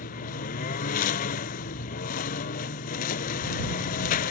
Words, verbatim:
(no speech)